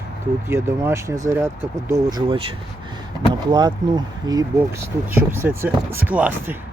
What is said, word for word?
Тут є домашня зарядка, подовжувач на платну і бокс тут, щоб все це скласти.